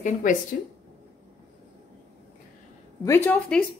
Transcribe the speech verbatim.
Second question. Which of these